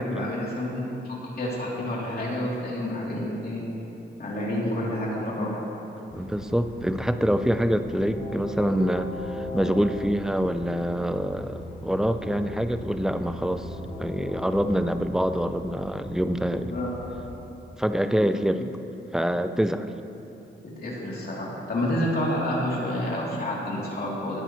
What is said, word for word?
بقى مثلا ممكن تفك كده ساعتين ولا حاجة وتلاقيهم قاعدين إيه عاملين كل حاجة مرة واحدة. بالظبط، انت حتى لو في حاجة تلاقيك مثلا مشغول فيها ولا وراك يعني حاجة، تقول لا ما خلاص يعني قربنا نقابل بعض وقربنا اليوم ده يعني، فجأة كده يتلغي فتزعل. بتقفل الصراحة. طب ما تنزل تقعد على القهوة شوية، أو في حد من أصحابك فاضي؟